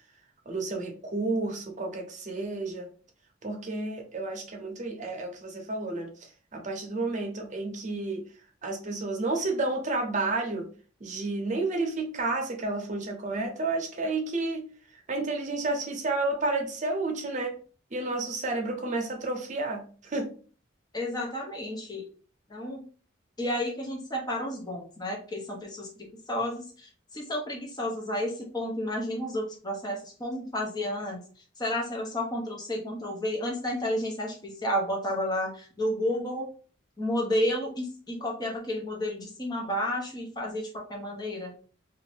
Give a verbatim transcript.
ou no seu recurso, qualquer que seja, porque eu acho que é muito é é o que você falou, né, a partir do momento em que as pessoas não se dão o trabalho de nem verificar se aquela fonte é correta, eu acho que é aí que a inteligência artificial ela para de ser útil, né, e o nosso cérebro começa a atrofiar. Exatamente. Então, e aí que a gente separa os bons, né, porque são pessoas preguiçosas. Se são preguiçosas a esse ponto, imagina os outros processos, como fazia antes. Será se era só control C, control V? Antes da inteligência artificial, botava lá no Google modelo e, e copiava aquele modelo de cima a baixo e fazia de qualquer maneira?